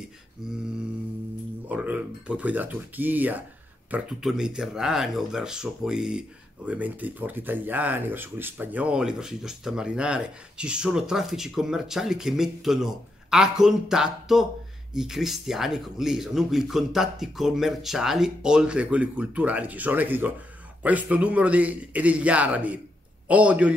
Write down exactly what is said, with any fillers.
mh, or, poi, poi dalla Turchia, per tutto il Mediterraneo, verso poi ovviamente i porti italiani, verso quelli spagnoli, verso le città marinare. Ci sono traffici commerciali che mettono a contatto i cristiani con l'Islam. Dunque i contatti commerciali, oltre a quelli culturali, ci sono. Non è che dicono questo numero dei, è degli arabi, odio gli